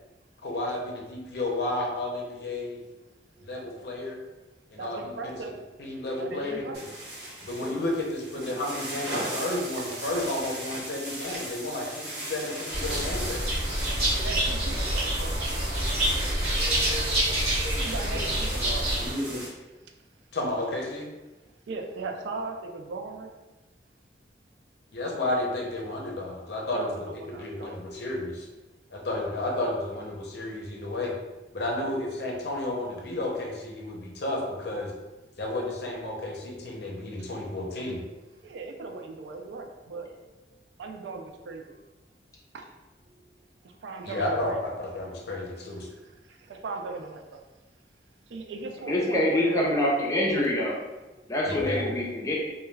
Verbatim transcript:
Kawhi be the D P O Y, all N B A level player, and all team level player. But when you look at this, for the how many games the Spurs won, the Spurs almost won seventy games. They won like sixty-seven, sixty-eight games. Talking about O K C? Yeah, they had size, they could guard. Yeah, that's why I didn't think they were underdogs. I thought it was it could be a winnable series. I thought it, I thought it was a winnable series either way. But I knew if San Antonio wanted to beat O K C, it would be tough because that wasn't the same O K C team they beat in twenty fourteen. Yeah, it could have went either way, right? But underdogs is crazy. It's prime time. Yeah, I thought, I thought that was crazy too. That's prime time. See, it gets this K D coming off the injury though. That's what they we can get.